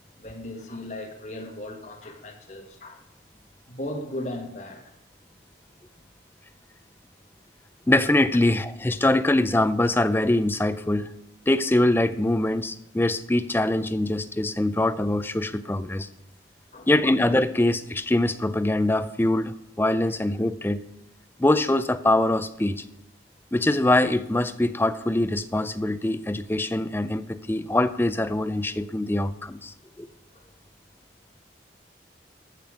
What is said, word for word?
when they see like real world consequences, both good and bad. Definitely, historical examples are very insightful. Take civil rights movements where speech challenged injustice and brought about social progress. Yet in other case, extremist propaganda fueled violence and hatred. Both shows the power of speech, which is why it must be thoughtfully responsibility, education, and empathy all plays a role in shaping the outcomes.